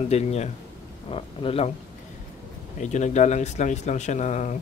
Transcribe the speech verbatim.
handle niya. Ah, ano lang. Medyo naglalangis-langis lang siya na